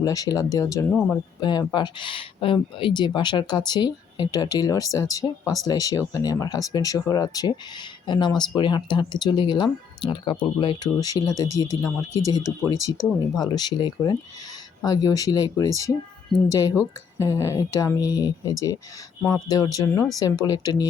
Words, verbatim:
Seller দেওয়ার জন্য আমার এই যে বাসার কাছেই একটা টেলার্স আছে পাঁচলা, এসে ওখানে আমার হাজব্যান্ড সহ রাত্রে নামাজ পড়ে হাঁটতে হাঁটতে চলে গেলাম আর কাপড়গুলো একটু সেলাতে দিয়ে দিলাম আর কি, যেহেতু পরিচিত উনি ভালো সেলাই করেন, আগেও সেলাই করেছি। যাই হোক, এটা আমি এই যে মাপ দেওয়ার জন্য স্যাম্পল একটা নিয়ে